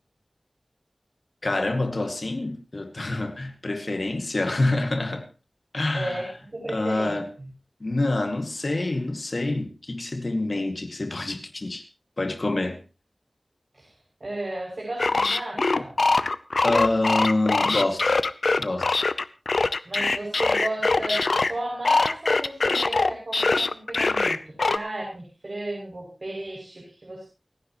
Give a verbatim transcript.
Caramba, tô assim? Eu tô... Preferência? É, você prefere? Ah, não, não sei, não sei. O que que você tem em mente que você pode, que pode comer? É, você gosta de massa? Ah, gosto, gosto. Mas você gosta só a massa ou você quer comer um acompanhamento? Carne, frango, peixe, o que que você...